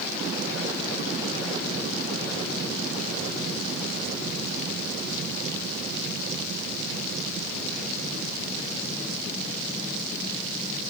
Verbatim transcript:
(no speech)